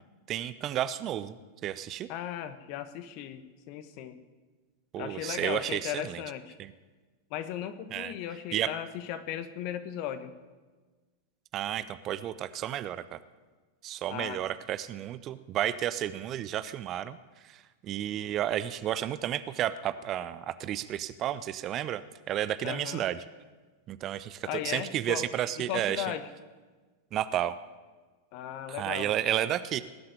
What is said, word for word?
tem Cangaço Novo. Você assistiu? Ah, já assisti. Sim, sim. Pô, Achei esse eu legal, achei achei excelente. interessante. Achei- Mas eu não É. concluí, eu achei, E a- assisti apenas o primeiro episódio. Ah, então pode voltar, que só melhora, cara. Só melhora, Ah, cresce muito. Vai ter a segunda, eles já filmaram. E a a gente gosta muito também porque a, a- a atriz principal, não sei se você lembra, ela é daqui da minha aham. cidade. Então a gente fica todo, Aí sempre que é? vê assim Qual, para de se. qual É, a gente- cidade? Natal. Ah, Ah, legal. ela, ela é daqui.